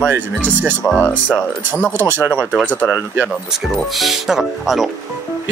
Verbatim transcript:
マイレージめっちゃ好きな人がさ、そんなことも知らないのかって言われちゃったら嫌なんですけど、なんかあの